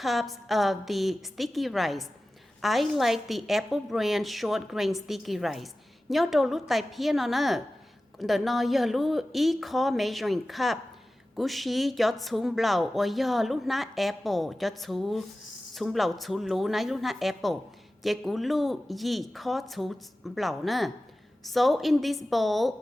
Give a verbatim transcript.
cups of the sticky rice. I like the Apple brand short grain sticky rice. Nhớ đồ lúc tại phía nó nè. The no giờ lúc ý khó measuring cup. Cú xí cho chúng blau ở giờ lúc na Apple cho chú chúng blau chú lú nãy lúc na Apple. Chế cú lu yi khó chú blau nè. So in this bowl,